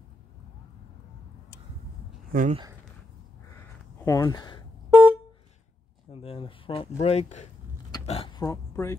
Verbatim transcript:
and horn, and then front brake, front brake.